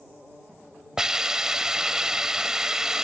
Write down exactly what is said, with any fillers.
(no speech)